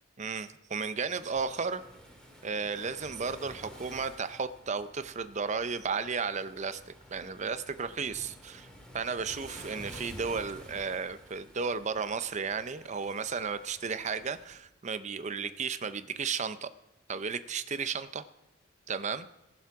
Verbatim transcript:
مم. ومن جانب آخر آه، لازم برضو الحكومة تحط أو تفرض ضرائب عالية على البلاستيك، لأن البلاستيك رخيص. فأنا بشوف إن في دول آه، في الدول برا مصر، يعني هو مثلا لما تشتري حاجة ما بيقولكيش ما بيديكيش شنطة، هو بيقولك تشتري شنطة. تمام.